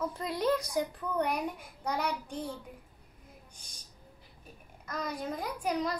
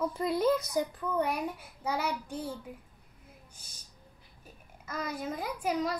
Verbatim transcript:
On peut lire ce poème dans la Bible. Ah, j'aimerais tellement